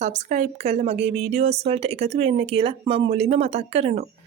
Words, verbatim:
Subscribe කරලා මගේ videos වලට එකතු වෙන්න කියලා මම මුලින්ම මතක් කරනවා.